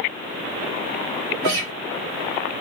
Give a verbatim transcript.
(no speech)